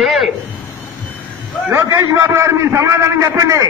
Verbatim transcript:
లోకేష్ బాబు గారు మీరు సమాధానం చెప్పండి.